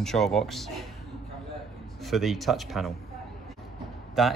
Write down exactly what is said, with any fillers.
control box for the touch panel. That